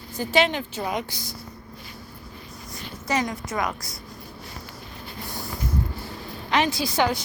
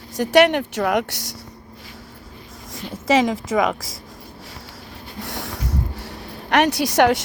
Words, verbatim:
It's a den of drugs. A den of drugs. Antisocial